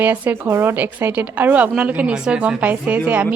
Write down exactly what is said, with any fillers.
আছে ঘৰত এক্সাইটেড আৰু আপোনালোকে নিশ্চয় গম পাইছে যে আমি